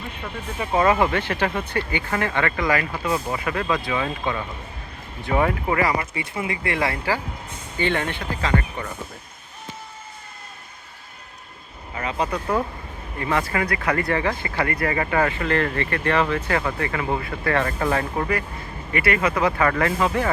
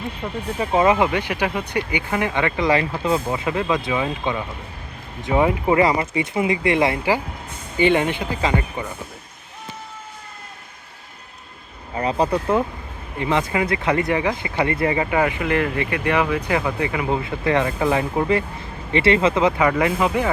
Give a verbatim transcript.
এর সাথে যেটা করা হবে সেটা হচ্ছে এখানে আরেকটা লাইন হয়তো বা বসাবে বা জয়েন্ট করা হবে। জয়েন্ট করে আমার পিছন দিক দিয়ে লাইনটা এই লাইনের সাথে কানেক্ট করা হবে। আর আপাতত এই মাঝখানে যে খালি জায়গা, সে খালি জায়গাটা আসলে রেখে দেওয়া হয়েছে, হয়তো এখানে ভবিষ্যতে আরেকটা লাইন করবে, এটাই হয়তো বা থার্ড লাইন হবে।